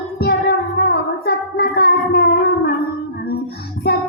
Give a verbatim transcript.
Nithya Brahmo స్వప్నకాశో